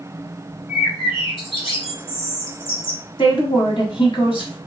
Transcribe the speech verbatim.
Say the word and he goes